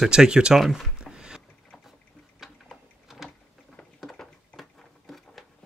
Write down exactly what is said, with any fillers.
So take your time.